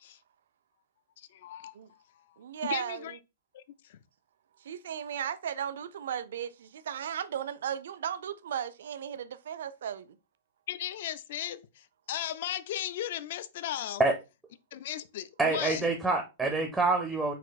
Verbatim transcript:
Yeah. Give me green. She seen me. I said, "Don't do too much, bitch." She said, "I'm doing it. Uh, you don't do too much." She ain't here to defend herself. Get in here, sis. Uh, my king, you done missed it all. Hey, you done missed it. Hey, what? hey, they call, hey, they calling you on.